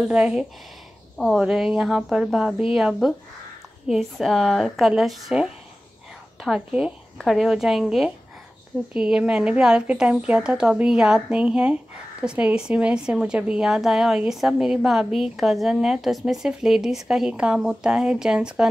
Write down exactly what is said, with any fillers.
रहे। और यहाँ पर भाभी अब इस कलश से उठा के खड़े हो जाएंगे, क्योंकि ये मैंने भी आरफ के टाइम किया था तो अभी याद नहीं है, तो इसलिए इसी में से मुझे अभी याद आया। और ये सब मेरी भाभी कज़न है, तो इसमें सिर्फ लेडीज़ का ही काम होता है, जेंट्स का